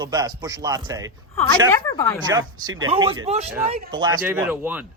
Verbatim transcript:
The best Busch Latte. Oh, I never buy that. Jeff seemed to Who hate was it. Busch yeah. like? The last I gave one. it a one.